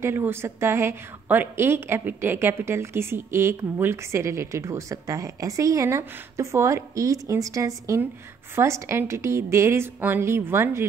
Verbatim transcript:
Capital हो सकता है और एक कैपिटल किसी एक मुल्क से रिलेटेड हो सकता है, ऐसे ही है ना। तो for each instance in first entity there is only one